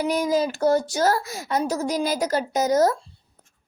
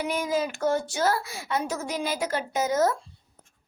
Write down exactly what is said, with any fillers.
పెట్టుకోవచ్చు, అందుకు దీన్ని అయితే కట్టారు.